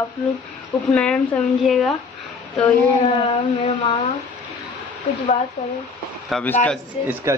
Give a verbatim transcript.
आप लोग उपनयन समझिएगा। तो ये मेरा मामा कुछ बात करें। तब इसका इसका